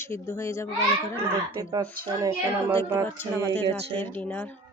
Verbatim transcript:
সিদ্ধ হয়ে যাবে ভালো করে। দেখতে পাচ্ছেন এখন আমার ভাত হয়ে গেছে। রাতের ডিনার